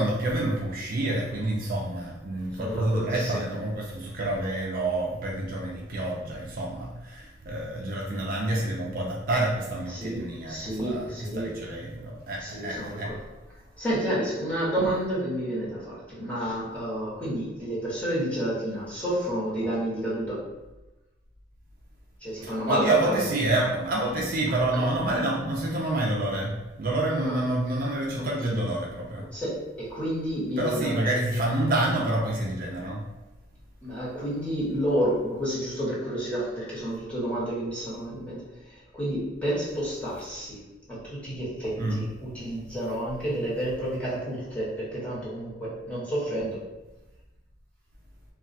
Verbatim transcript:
L'oppione non può uscire, quindi insomma, mh, qualcosa dovrebbe essere comunque sto zucchero per i giorni di pioggia, insomma, eh, Gelatinalandia si deve un po' adattare a questa macchinina sì, che sì, sta ricevendo. Eh, sì, eh, eh. Senti Alex, una domanda che mi viene da farti, ma uh, quindi le persone di gelatina soffrono dei danni di caduta? Cioè si fanno male? Oddio, a volte sì, eh. a volte sì, però no, no, no, non sentono mai dolore. Dolore non hanno, non hanno ricevuto del dolore proprio. Sì, e quindi... Però sì, magari si fanno un danno, però poi si rigenerano. Ma quindi loro, questo è giusto per curiosità, perché sono tutte domande che mi stanno in mente, quindi per spostarsi a tutti gli effetti mm. utilizzano anche delle vere e proprie catapulte, perché tanto comunque non soffrendo